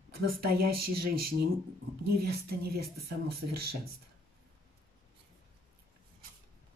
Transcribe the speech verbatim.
в настоящей женщине. Невеста, невеста, само совершенство.